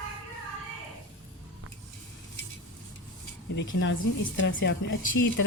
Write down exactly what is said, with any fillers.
देखिए नाज़रीन, इस तरह से आपने अच्छी तरह